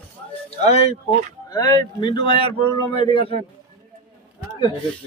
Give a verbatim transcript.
এই এই মিন্টু ভাইয়ার প্রবলেম এদিকে আসেন।